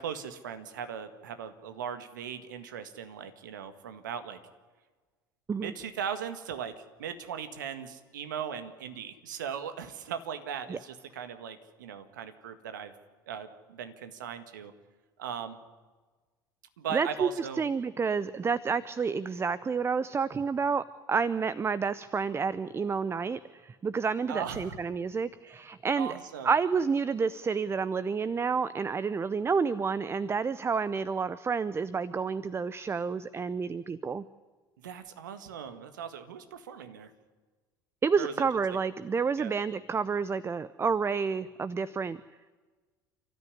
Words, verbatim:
closest friends have a have a, a large vague interest in like, you know, from about like mid two thousands to like mid twenty tens emo and indie. So stuff like that Yeah. is just the kind of like, you know, kind of group that I've uh, been consigned to. Um, but That's I've also interesting because that's actually exactly what I was talking about. I met my best friend at an emo night because I'm into that same kind of music. And I awesome. was new to this city that I'm living in now, and I didn't really know anyone. And that is how I made a lot of friends, is by going to those shows and meeting people. That's awesome. That's awesome. Who's performing there? It was Or a is it just cover. like Like there was a yeah? band that covers like a array of different